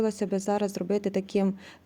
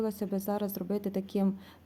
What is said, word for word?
Хотілося б зараз зробити таким